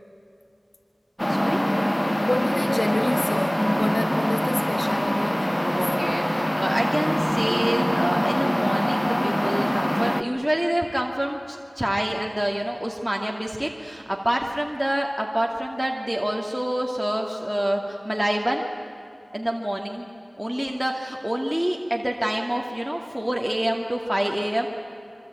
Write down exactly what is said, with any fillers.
What do they generally serve? What, are, what is the specialty of that place? Okay. Uh, I can say uh, in the morning the people come from usually they come from ch- chai and the you know Usmania biscuit. Apart from the apart from that they also serve uh, malai bun in the morning. Only in the only at the time of you know four a m to five a m